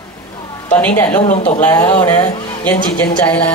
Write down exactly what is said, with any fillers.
ตอนนี้แดดร่มลมตกแล้วนะเย็นจิตเย็นใจแล้ว